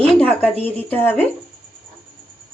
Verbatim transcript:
ঢাকা দিয়ে দিতে হবে।